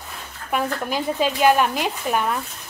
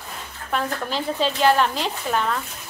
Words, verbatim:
Cuando se comience a hacer ya la mezcla, ¿va?